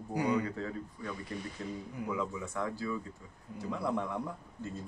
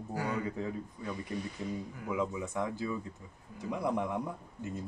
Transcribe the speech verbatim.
bol hmm. gitu ya, di, yang bikin-bikin hmm. bola-bola salju gitu. Hmm. Cuma lama-lama dingin